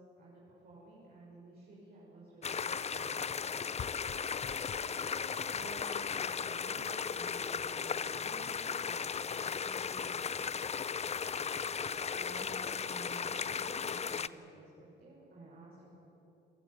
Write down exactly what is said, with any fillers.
underperforming, and initially I was really frustrated. And uh, I was uh, motivated to do better. And uh, He was uh, very motivated, respecting. I asked